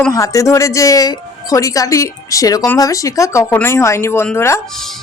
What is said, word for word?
হাতে ধরে যে খড়ি কাটি সেরকমভাবে শেখা কখনোই হয়নি বন্ধুরা।